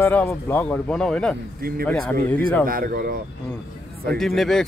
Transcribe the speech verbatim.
अब ब्लगहरु बनाऊ हैन अनि हामी हेरिरहौ अनि टिम नेपेक्स